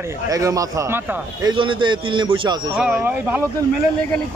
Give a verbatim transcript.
একদম মাথা মাথা এই জন্য তো তেল নিয়ে বসে আছে সবাই ভালো তেল মেলে লেগে